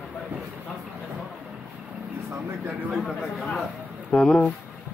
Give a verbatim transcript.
सामने क्या डिवाइस करता है कैमरा कैमरा